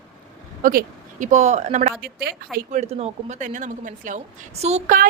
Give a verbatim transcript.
okay, ഇപ്പോൾ നമ്മുടെ ആദ്യത്തെ ഹൈക്കു എടുത്ത് നോക്കുമ്പോൾ തന്നെ നമുക്ക് മനസ്സിലാവും സൂക്ക